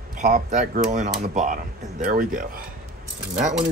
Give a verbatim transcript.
pop that grill in on the bottom, and there we go. And that one is